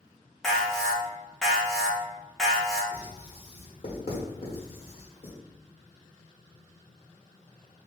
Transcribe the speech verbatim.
(no speech)